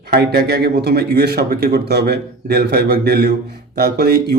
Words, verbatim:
ফাইটাকে আগে প্রথমে ইউ এর সাপেক্ষে করতে হবে, ডেল ফাই ভাগ ডেল ইউ, তারপরে ইউ